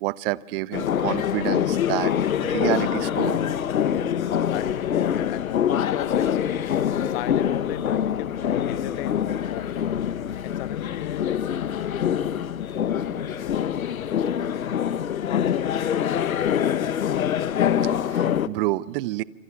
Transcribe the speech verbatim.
WhatsApp gave him confidence that reality stole. So I yeah, and once he was like silent for a time, he became entertained of it, and suddenly he was like Bro, the